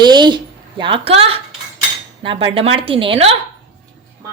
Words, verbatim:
ಏಯ್ ಯಾಕ ನಾ ಬಡ್ಡ ಮಾಡ್ತೀನೇನು?